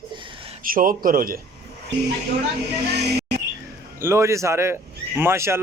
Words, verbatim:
शौक करो जे। लो जी सारे माशाअल्लाह